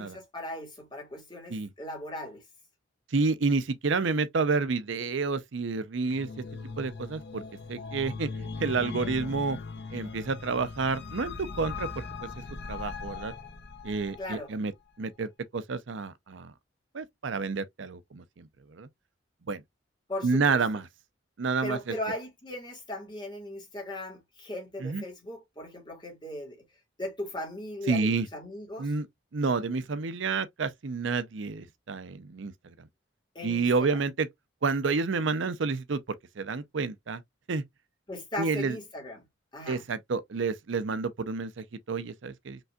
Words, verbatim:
Claro. utilizas para eso, para cuestiones Sí. laborales. Sí, y ni siquiera me meto a ver videos y reels y ese tipo de cosas, porque sé que el algoritmo empieza a trabajar, no en tu contra, porque, pues, es su trabajo, ¿verdad? Eh eh eh, Claro. met meterte cosas a a pues, para venderte algo como siempre, ¿verdad? Bueno, Por nada supuesto. más, nada más Pero pero eso. ahí tienes también en Instagram gente de Ujú. Facebook, por ejemplo, gente de de tu familia, de tus Sí. amigos. N no, de mi familia casi nadie está en Instagram. En Y, Instagram. obviamente, cuando ellos me mandan solicitud, porque se dan cuenta, y Estás en les Instagram. Ajá. exacto, les les mando por un mensajito: "Oye, ¿sabes qué? Dis"